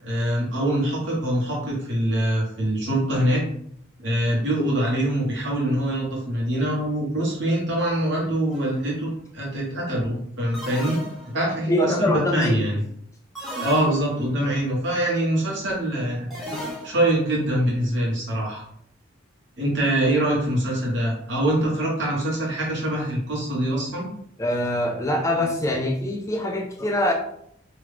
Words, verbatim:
آمم، أو المحقق هو محقق في ال في الشرطة هناك، آآ بيقبض عليهم وبيحاول إن هو ينضّف المدينة، وبروس وين طبعًا والده ووالدته ات اتقتلوا، فاهم فاهمني؟ أنت عارف أكيد بيأثّر قدّام دماغي عينه. يعني. آه بالضبط، قدّام عينه، فيعني المسلسل شيّق جدًا بالنسبة لي الصراحة. أنت إيه رأيك في المسلسل ده؟ أو أنت اتفرّجت على مسلسل حاجة شبه القصة دي أصلًا؟ آه لا، بس يعني في في حاجات كتيرة